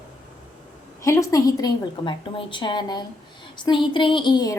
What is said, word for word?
Hello ಸ್ನೇಹಿತರೆ, welcome back to my channel. ಸ್ನೇಹಿತರೆ, ಈ